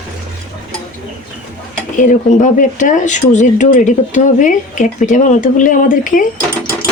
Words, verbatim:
এরকমভাবে একটা সুজির ডো রেডি করতে হবে কেক পিঠা বানাতে হলে আমাদেরকে।